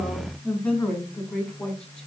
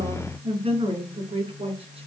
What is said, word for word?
uh, commemorate the Great White